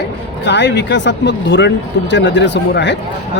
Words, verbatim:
काय विकासात्मक धोरण तुमच्या नजरेसमोर आहेत?